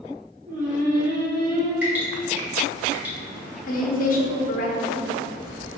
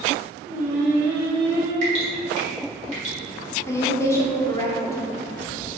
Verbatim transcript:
And the station overran.